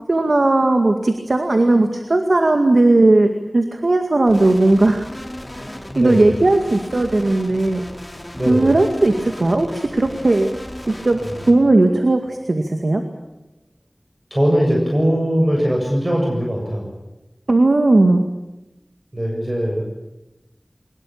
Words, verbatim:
학교나 뭐 직장 아니면 뭐 주변 사람들을 통해서라도 뭔가 이걸 네. 얘기할 수 있어야 되는데 네네. 그럴 수 있을까요? 혹시 그렇게 직접 도움을 요청해 보신 적 있으세요? 저는 이제 도움을 제가 준 적은 좀 있는 것 같아요. 음. 네. 이제